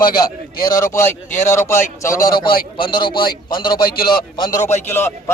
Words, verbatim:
बघा तेरा रुपये तेरा रुपये चौदा रुपये पंधरा रुपये पंधरा रुपये किलो पंधरा रुपये किलो